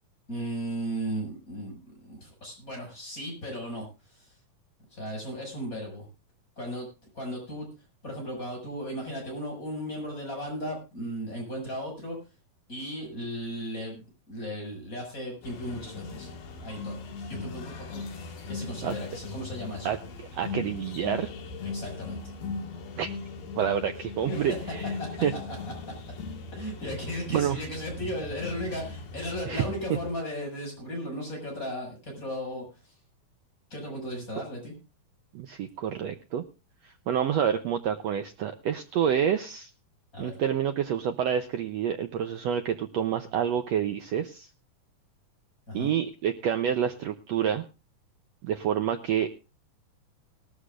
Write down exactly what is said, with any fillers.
Mm, pues, bueno, sí, pero no. O sea, es un, es un verbo. Cuando, cuando tú, por ejemplo, cuando tú, imagínate, uno, un miembro de la banda mm, encuentra a otro y le, le, le hace pim pim muchas veces. Ahí, do- pim, pim, pim, pim, pim. ¿Qué se considera? ¿Qué se- ¿Cómo se llama eso? A- acribillar. Exactamente. Palabra que hombre. Y aquí, que sí, Bueno, que sé, tío, era la única, era la la única forma de, de descubrirlo. No sé qué otra, qué otro, qué otro punto de vista darle, tío. sí, correcto. Bueno, vamos a ver cómo te va con esta. Esto es A un ver. término que se usa para describir el proceso en el que tú tomas algo que dices Ajá. y le cambias la estructura de forma que